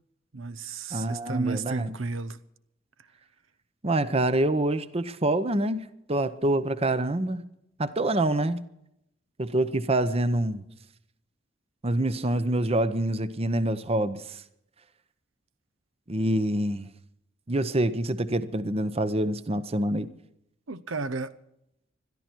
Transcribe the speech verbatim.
Mas está Ah, mais verdade. tranquilo. Uai, cara, eu hoje tô de folga, né? Tô à toa pra caramba. À toa não, né? Eu tô aqui fazendo uns, umas missões dos meus joguinhos aqui, né? Meus hobbies. E, e eu sei, o que que você tá querendo, pretendendo fazer nesse final de semana aí? Ô, cara,